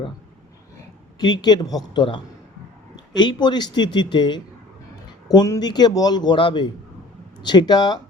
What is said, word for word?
cricket ভক্তরা এই পরিস্থিতিতে কোন দিকে বল গড়াবে সেটা